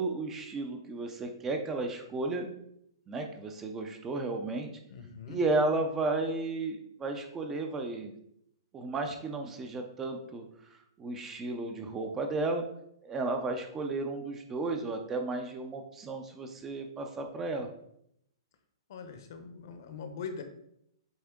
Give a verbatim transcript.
o estilo que você quer que ela escolha, né, que você gostou realmente, e Uhum. ela vai vai escolher, vai por mais que não seja tanto o estilo de roupa dela, ela vai escolher um dos dois ou até mais de uma opção se você passar para ela. Olha, isso é um é uma é uma boa ideia.